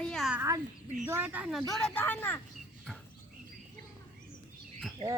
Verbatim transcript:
আর দৌড়াতে হয় না, দৌড়াতে হয় না।